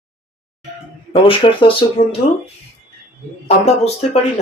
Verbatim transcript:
নমস্কার দর্শক বন্ধু, আমরা বুঝতে পারি না